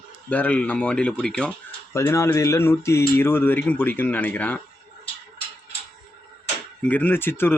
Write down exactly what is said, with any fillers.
Barrel நம்ம வண்டியில் பிடிக்கும். பதினாலு வீலில் நூற்றி இருபது வரைக்கும் பிடிக்கும்னு நினைக்கிறேன். இங்கேருந்து சித்தூர்